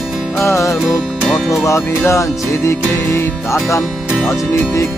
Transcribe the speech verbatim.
আর লোক অথবা বিধান যেদিকেই তাকান রাজনীতিক